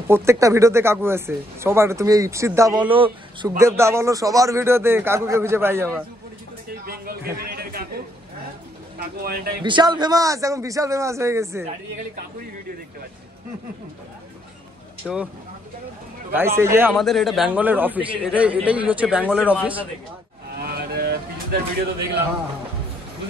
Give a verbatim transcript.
প্রত্যেকটা ভিডিওতে কাকু আছে সবার, তুমি ইপসিত দা বলো সুখদেব দা বলো সবার ভিডিওতে কাকুকে খুঁজে পাই যাবা। বিশাল ফেমাস, এখন বিশাল ফেমাস হয়ে গেছে। তো গাইস এই যে আমাদের এটা বেঙ্গলের অফিস, এটাই এটাই হচ্ছে বেঙ্গলের অফিস। আর ভিডিও তো দেখলাম